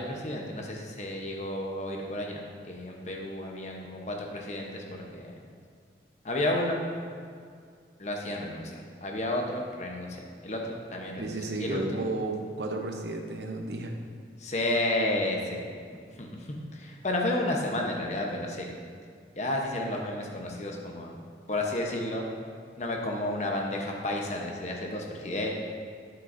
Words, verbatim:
presidente, no sé si se llegó a oír por allá, que en Perú habían como cuatro presidentes porque había uno, lo hacían renunciar, había otro, renuncia, el otro también Dice renuncia, y sí, el que último, hubo cuatro presidentes en un día. sí, sí. Bueno, fue una semana en realidad, pero sí. Ya se hicieron los memes conocidos como, por así decirlo, no me como una bandeja paisa desde hace dos presidentes.